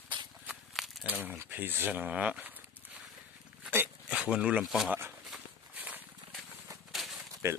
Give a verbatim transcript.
Alam ng pizza na nga. Ay, huwan lulang pa nga. Bel.